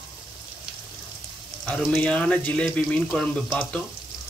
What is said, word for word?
அருமையான ஜிலேபி மீன் குழம்பு பார்த்தோம்.